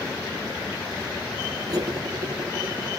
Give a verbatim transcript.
(no speech)